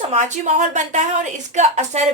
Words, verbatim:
समाजी माहौल बनता है और इसका असर